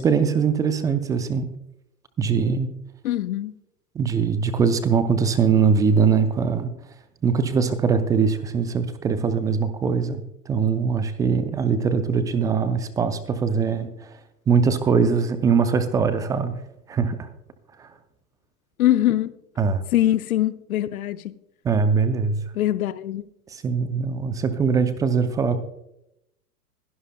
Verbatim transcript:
experiências interessantes, assim, de, Uhum. de, de coisas que vão acontecendo na vida, né? Com a- Nunca tive essa característica, assim, de sempre querer fazer a mesma coisa. Então, acho que a literatura te dá espaço para fazer muitas coisas em uma só história, sabe? Uhum. É, Sim, sim, verdade, é, beleza. verdade. Sim, não, é sempre um grande prazer falar